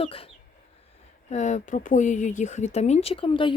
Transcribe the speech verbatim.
Пропоюю їх вітамінчиком, даю.